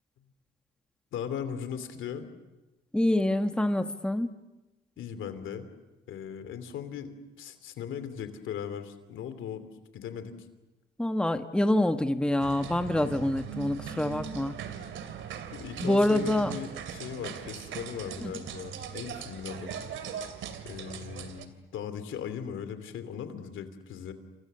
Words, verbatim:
Ne haber Burcu, nasıl gidiyor? İyiyim, sen nasılsın? İyi ben de. Ee, en son bir si- sinemaya gidecektik beraber. Ne oldu o? Gidemedik. Valla yalan oldu gibi ya. Ben biraz yalan ettim onu kusura bakma. Bu iki Bu Aslı'nın arada bir şeyi vardı, festivali vardı galiba. Neydi filmin adı? Ee, Dağdaki Ayı mı, öyle bir şey. Ona mı gidecektik biz de?